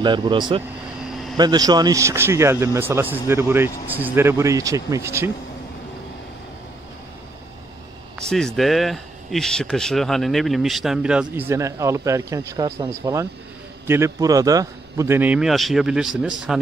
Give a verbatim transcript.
burası. Ben de şu an iş çıkışı geldim mesela sizleri burayı sizlere burayı çekmek için. Siz de iş çıkışı hani ne bileyim işten biraz izine alıp erken çıkarsanız falan gelip burada bu deneyimi yaşayabilirsiniz. Hani